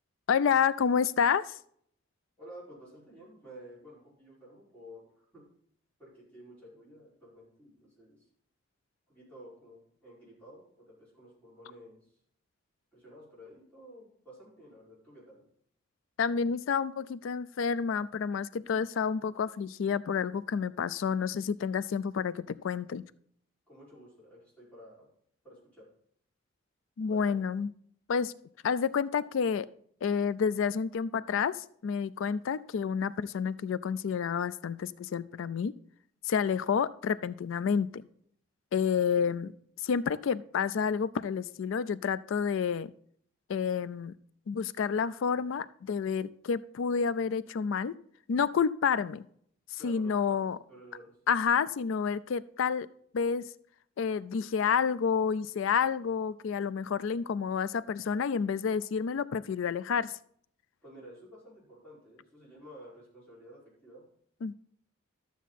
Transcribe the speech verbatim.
Hola, ¿cómo estás? Hola, pues bastante bien. Me, bueno, un poquillo enfermo por, porque aquí hay mucha lluvia actualmente, entonces un poquito como engripado o tal vez con los pulmones presionados, pero ahí todo bastante bien, la verdad. ¿Tú qué tal? También estaba un poquito enferma, pero más que todo estaba un poco afligida por algo que me pasó. No sé si tengas tiempo para que te cuente. Con mucho gusto, aquí estoy para, para escuchar. Cuéntame. Bueno, pues haz de cuenta que eh, desde hace un tiempo atrás me di cuenta que una persona que yo consideraba bastante especial para mí se alejó repentinamente. Eh, Siempre que pasa algo por el estilo, yo trato de em, buscar la forma de ver qué pude haber hecho mal, no culparme, Claro, no culparte, tú sino, eres la razón. ajá, sino ver que tal vez eh, dije algo, hice algo que a lo mejor le incomodó a esa persona y en vez de decírmelo, prefirió alejarse. Pues mira, eso es bastante importante. Eso se llama responsabilidad afectiva.